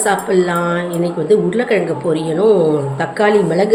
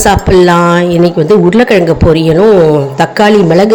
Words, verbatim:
சாப்பிட்லாம். இன்றைக்கி வந்து உருளைக்கிழங்கு பொரியலும் தக்காளி மிளகு